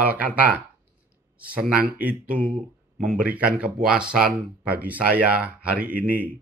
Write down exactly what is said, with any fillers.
kata. Senang itu memberikan kepuasan bagi saya hari ini.